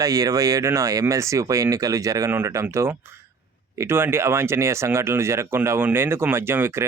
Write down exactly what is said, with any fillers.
ఇరవై ఏడున ఎమ్మెల్సీ ఉప ఎన్నికలు జరగనుండటంతో ఇటువంటి అవాంఛనీయ సంఘటనలు జరగకుండా ఉండేందుకు మద్యం విక్రయ